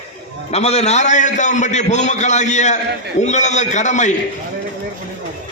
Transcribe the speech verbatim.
நமது நாராயணத்தவன்பட்டிய பொதுமக்களாகிய உங்களது கடமை